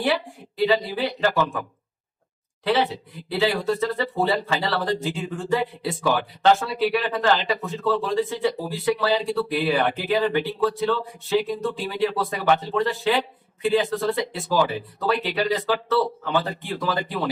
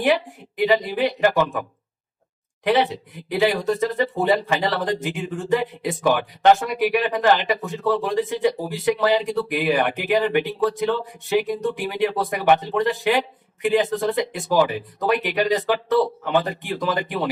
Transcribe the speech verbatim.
নিয়ে এটা নিবে, এটা কনফার্ম। ঠিক আছে, এটাই হতে চলেছে ফুল এন্ড ফাইনাল আমাদের জিডির বিরুদ্ধে স্কোর। তার সঙ্গে কেকেআর এখানে আরেকটা খুশির খবর বলে দিচ্ছে যে অভিষেক মায়ার কিন্তু কেকেআর এর ব্যাটিং কোচ ছিল, সে কিন্তু টিম ইন্ডিয়ার কোচ থেকে বাতিল করেছে, সে ফিরে আসতে চলেছে স্কোয়াডে। তো ভাই কেকেআর এর স্কোয়াড তো আমাদের কি, তোমাদের কি মনে